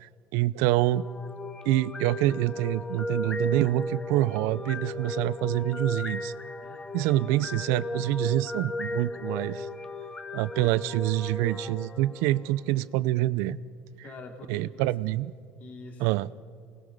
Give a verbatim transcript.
Então, e eu acredito, eu tenho, não tenho dúvida nenhuma que por hobby eles começaram a fazer videozinhos. E sendo bem sincero, os videozinhos são muito mais apelativos e divertidos do que tudo que eles podem vender. Cara, E totalmente para mim, assim. Isso. ah,